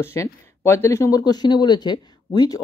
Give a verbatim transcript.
question পঁয়তাল্লিশ নম্বর কোশ্চেনে বলেছে উইচ